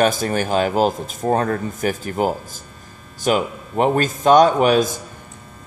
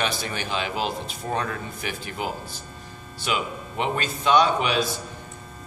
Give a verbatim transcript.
disgustingly high voltage, four hundred fifty volts. So what we thought was